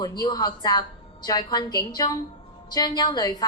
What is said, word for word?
們要學習在困境中將憂慮化